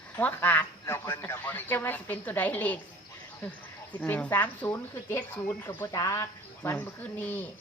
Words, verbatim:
หัวขาดเจ้าแม่สิเป็นตัวใดเลขสิเป็นสามศูนย์คือเจ็ดศูนย์กับพ่อจ๋าวันเมื่อคืนนี้